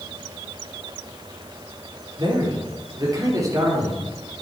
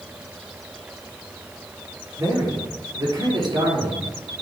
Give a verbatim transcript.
Mary, the kindest darling,